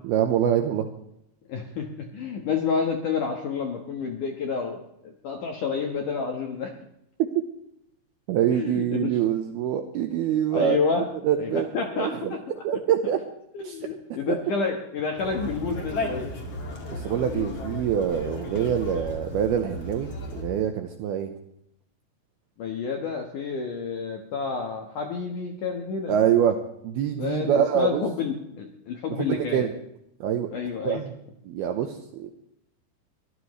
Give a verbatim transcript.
لا والله عيب والله. بسمع انا تامر عاشور لما اكون متضايق كده وتقطع شرايين بقى تامر عاشور ده. هيجي لي اسبوع يجي بعد ايوه كده. يدخلك يدخلك في المود ده. بس بقول لك ايه، في اغنيه لميادة الحناوي اللي هي كان اسمها ايه؟ ميادة في بتاع حبيبي كان هنا. ايوه دي دي ده اسمها بقى الحب بص. ال- الحب الحب اللي اللي كان. كان. ايوه ايوه ايوه. يا بص،